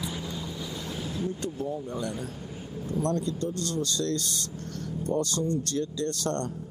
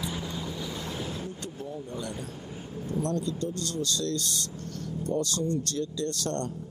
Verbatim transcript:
Muito bom, galera. Tomara que todos vocês possam um dia ter essa